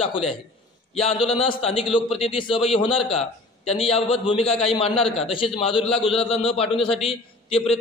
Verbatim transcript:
दाखवले आहे। या आंदोलनात स्थानिक लोकप्रतिनिधी सहभागी होणार का, त्यांनी याबाबत भूमिका काही मांडणार का, तसेच माधुरीला गुजरातला न पाठवण्यासाठी ते प्रयत्न